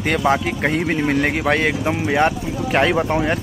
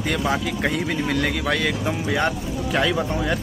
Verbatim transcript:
बाकी कहीं भी नहीं मिलने की भाई, एकदम यार तुमको क्या ही बताऊं यार।